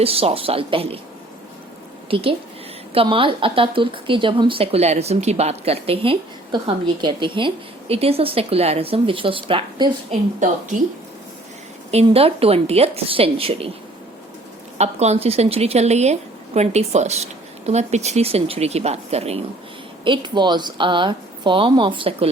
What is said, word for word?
सौ साल पहले। ठीक है, कमाल अतातुर्क के जब हम सेकुलरिज्म की बात करते हैं तो हम ये कहते हैं it is a secularism which was practised in Turkey in the twentieth century. अब कौन सी सेंचुरी चल रही है? ट्वेंटी फर्स्ट, तो मैं पिछली सेंचुरी की बात कर रही हूँ। It was a form of secular